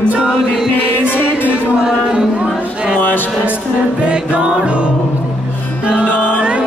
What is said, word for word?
Dans les baisers de toi, moi je resterai dans l'eau.